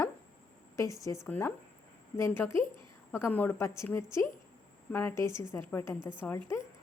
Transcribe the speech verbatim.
Paste చేసుకుందాం. దీంట్లోకి ఒక మూడు పచ్చిమిర్చి, మన టేస్ట్కి సరిపడేంత సాల్ట్,